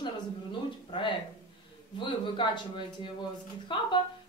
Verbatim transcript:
развернуть проект. Вы выкачиваете его с GitHub,